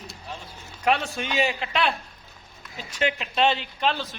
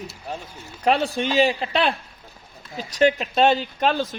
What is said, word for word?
ਕੱਲ ਸੂਈ ਹੈ ਕੱਟਾ ਪਿੱਛੇ ਕੱਟਾ ਜੀ ਕੱਲ ਸੂਈ